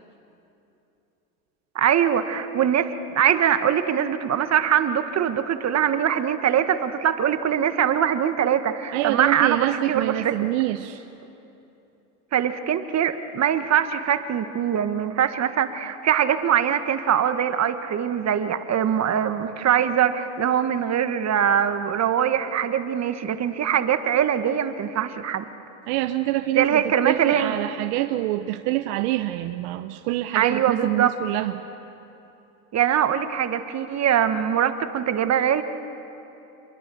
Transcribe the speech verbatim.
ايوه، والناس عايزه اقول لك الناس بتبقى مثلا رايحه عند الدكتور، والدكتور تقول لها اعملي واحد اتنين تلاته، فتطلع تقول لك كل الناس يعملوا واحد اتنين تلاته. ايوه طب ده ما ممكن انا بشرتي يناسبك ما غير بشرتك. يناسبنيش. فالسكين كير ما ينفعش فاتي فيه، يعني ما ينفعش مثلا في حاجات معينه تنفع اه زي الاي كريم، زي مويسترايزر اللي هو من غير آه، روايح، الحاجات دي ماشي، لكن في حاجات علاجيه ما تنفعش لحد، ايوه عشان كده في زي ناس اللي هي الكريمات اللي بتتفق هي. على حاجات وبتختلف عليها، يعني ما مش كل حاجة ايوه بتناسب الناس بالظبط. كلها. يعني انا هقول لك حاجه، في آم، مرطب كنت جايباه غالي